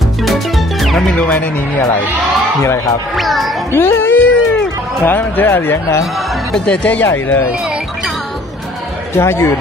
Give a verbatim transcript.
นั่นไม่รู้ไหมในนี้มีอะไรมีอะไรครับนะมันเจ๊อาเลี้ยงนะเป็นเจ๊เจ๊ใหญ่เลยเจ๊ยืน